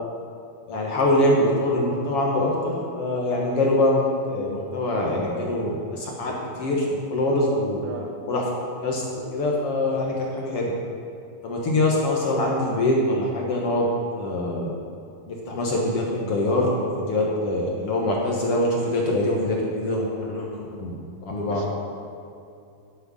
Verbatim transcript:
يعني حاول يعمل يطوّر المحتوى عنده أكتر، فيعني جاله بقى مح محتوى يعني جاله ناس عدد كتير followers و ورفع بوستات وكده، فيعني كانت حاجة حلوة. طب ما تيجي يا اسطى مثلًا عندي في البيت والّا حاجة نقعد نفتح مثلًا فيديوهات للجيار وفيديوهات اللي هو معتز ده ونشوف فيديوهاته القديمة وفيديوهاته الجديدة ونقارنهم مع بعض.